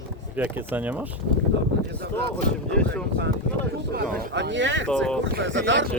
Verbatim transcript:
Jakie cenie masz? sto osiemdziesiąt. No. A nie chcę, kurwa, za darmo.